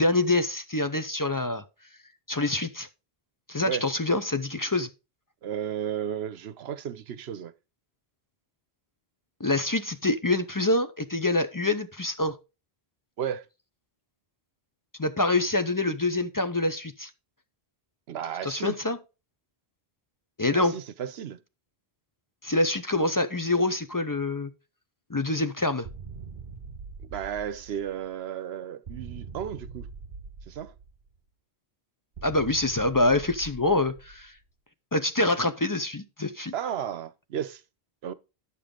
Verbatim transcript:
dernier D S, c'était un D S sur la sur les suites. C'est ça, ouais. Tu t'en souviens? Ça te dit quelque chose? Euh, je crois que ça me dit quelque chose, ouais. La suite, c'était U N plus un est égal à U N plus un. Ouais. Tu n'as pas réussi à donner le deuxième terme de la suite. Bah, tu t'en souviens de ça? Et non. Si, c'est facile. Si la suite commence à U zéro, c'est quoi le, le deuxième terme? Bah, c'est euh, U un, du coup. C'est ça? Ah bah oui, c'est ça. Bah, effectivement, euh, bah, tu t'es rattrapé dessus, depuis. Ah, yes. Oh.